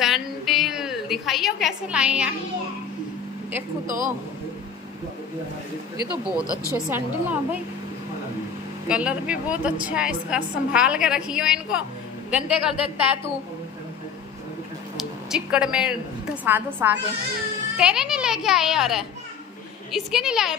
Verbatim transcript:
Sandal दिखाइए कैसे लाए यार, देखो तो ये तो बहुत अच्छे सैंडल है भाई, कलर भी बहुत अच्छा है इसका। संभाल के रखियो इनको, गंदे कर देता है तू चिक्कड़ में धसा धसा के। तेरे नहीं लेके आए यार, इसके नहीं लाए